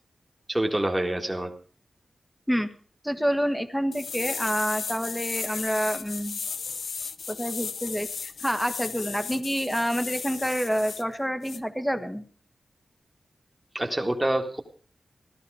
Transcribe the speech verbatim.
ছবি তোলা হয়ে গেছে আমার। হুম। তো চলুন এখান থেকে আহ তাহলে আমরা উম, কোথায় ঘুরতে যাই? হ্যাঁ, আচ্ছা চলুন, আপনি কি আহ, আমাদের এখানকার আহ, চড়সরাটি ঘাটে যাবেন? আচ্ছা, ওটা